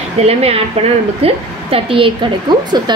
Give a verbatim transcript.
இதெல்லாமே ஆட் பண்ணால் நமக்கு தேர்ட்டி எயிட் கிடைக்கும். ஸோ